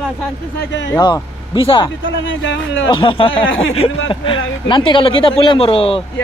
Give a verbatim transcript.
Santai saja ya. Yo, bisa. Nanti kalau kita pulang baru